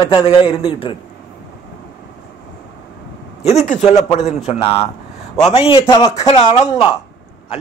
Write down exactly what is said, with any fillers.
அதுக்காக இருந்துகிட்டு இருக்கு. எதுக்கு சொல்லப்படுதுன்னு சொன்னா வமன் யதவக்கல் அலல்லாஹ்